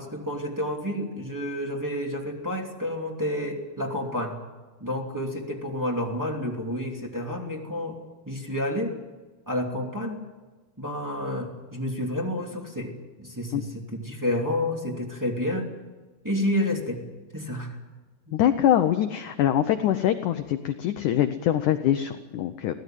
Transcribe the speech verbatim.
Parce que quand j'étais en ville, je j'avais j'avais pas expérimenté la campagne. Donc euh, c'était pour moi normal, le bruit, et cetera. Mais quand j'y suis allé à la campagne, ben, je me suis vraiment ressourcé. C'est- c'est- C'était différent, c'était très bien. Et j'y ai resté. C'est ça. D'accord, oui. Alors en fait, moi, c'est vrai que quand j'étais petite, j'habitais en face des champs. Donc, euh,